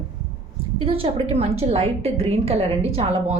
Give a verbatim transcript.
ఇది వచ్చేప్పటికి మంచి లైట్ గ్రీన్ కలర్ అండి, చాలా బాగుంది.